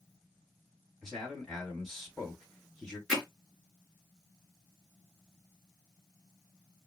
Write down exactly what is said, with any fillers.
As Adam Adams spoke, he drew